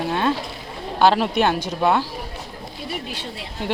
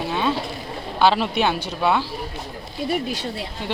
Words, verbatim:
அறுநூற்றி அஞ்சு ரூபா. இது டிஷ்ஷு தான். இது